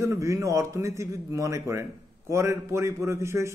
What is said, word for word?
বিভিন্ন অর্থনীতিবিদ মনে করেন করের পরিপূরক হিসেবে